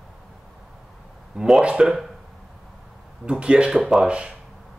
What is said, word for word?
Mostra do que és capaz.